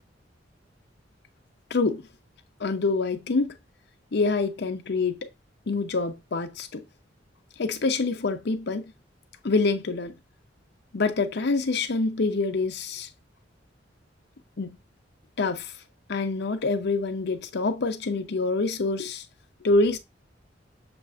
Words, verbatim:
True, although I think A I can create new job paths too, especially for people willing to learn. But the transition period is tough, and not everyone gets the opportunity or resource to re-